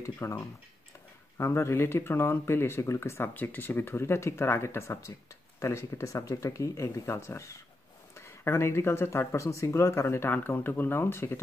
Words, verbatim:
Relative pronoun. আমরা relative pronoun পেলে সেগুলোকে সাবজেক্ট হিসেবে ধরি না, ঠিক তার আগেরটা সাবজেক্ট। তাহলে সেক্ষেত্রে সাবজেক্টটা কি? এগ্রিকালচার। এখন এগ্রিকালচার থার্ড পারসন সিঙ্গুলার, কারণ এটা আনকাউন্টেবল নাউন, সেক্ষেত্রে